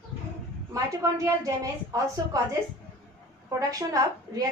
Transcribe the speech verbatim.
Mitochondrial damage also causes production of reactive